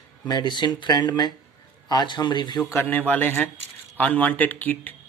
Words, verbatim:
medicine friend में आज हम रिव्यू करने वाले हैं अनवांटेड किट